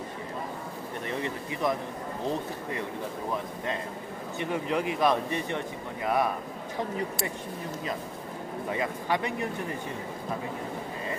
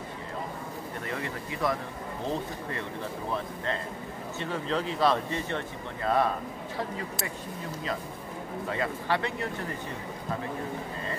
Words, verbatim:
그래서 여기서 기도하는 모스크에 우리가 들어왔는데 지금 여기가 언제 지어진 거냐? 천육백십육 년, 그러니까 약 사백 년 전에 지은 거예요. 사백 년 전에.